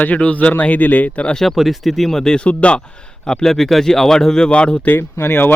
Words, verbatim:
खताचे डोस जर नाही दिले तर अशा परिस्थितीमध्ये सुद्धा आपल्या पिकाची अवाढव्य वाढ होते आणि अवा